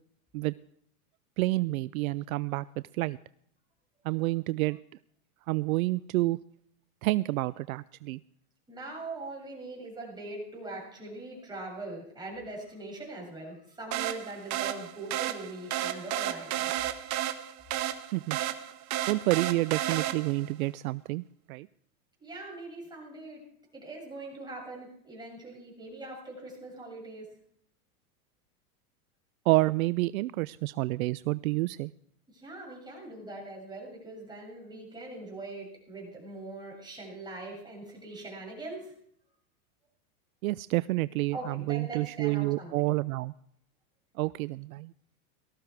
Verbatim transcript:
with plane maybe and come back with flight. I'm going to get, I'm going to think about it actually. Now, all we need is a date to actually travel and a destination as well. Somewhere that deserves both the movie and the arrival. Don't worry, we are definitely going to get something, right? Yeah, maybe someday it, it is going to happen eventually, maybe after Christmas holidays. Or maybe in Christmas holidays. What do you say? Yeah, we can do that as well because then we can enjoy it with more shen- life and city shenanigans. Yes, definitely. I'm Okay, then going to let's show plan out you something. all around. Okay, then bye.